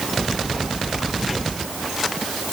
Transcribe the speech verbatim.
(no speech)